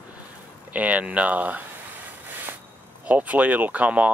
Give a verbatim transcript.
and uh, hopefully it'll come off.